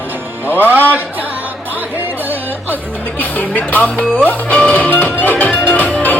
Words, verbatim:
आवाज अजून किती मी थांबू